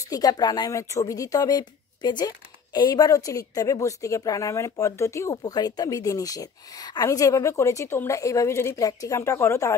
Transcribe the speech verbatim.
ভস্ত্রিকা প্রাণায়ামের ছবি দিতে হবে পেজে। এইবার হচ্ছে লিখতে হবে ভস্ত্রিকা প্রাণায়ামের পদ্ধতি, উপকারিতা, বিধি নিষেধ। আমি যেভাবে করেছি তোমরা এইভাবে যদি প্র্যাকটিকামটা করো তাহলে